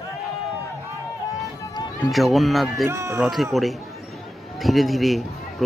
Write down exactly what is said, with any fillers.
জগন্নাথ দেব রথে করে ধীরে ধীরে